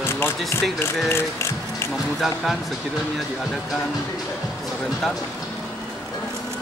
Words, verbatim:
Logistik lebih memudahkan sekiranya diadakan serentak.